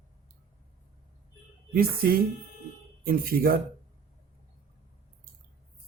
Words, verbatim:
We see in figure